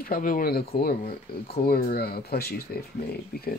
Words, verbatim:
Probably one of the cooler, cooler uh, plushies they've made because